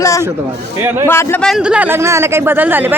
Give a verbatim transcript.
वाटलं पाहिजे तुला लग्न झालं काही बदल झाले पाहिजे.